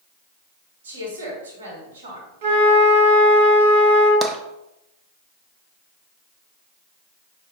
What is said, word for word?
She asserts rather than charm.